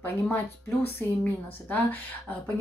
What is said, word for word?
понимать плюсы и минусы, да, понимать,